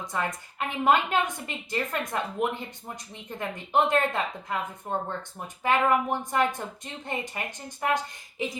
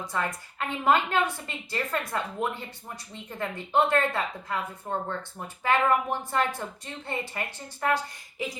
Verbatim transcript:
sides, and you might notice a big difference that one hip's much weaker than the other, that the pelvic floor works much better on one side, so do pay attention to that. If you